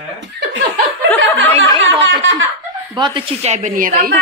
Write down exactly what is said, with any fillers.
नहीं नहीं बहुत अच्छी बहुत अच्छी चाय बनी है भाई।